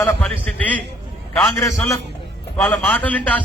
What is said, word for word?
పరిస్థితి కాంగ్రెస్ వాళ్ళ వాళ్ళ మాటలింటే